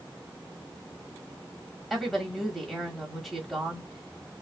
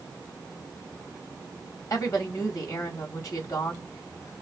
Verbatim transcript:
Everybody knew the errand on which he had gone.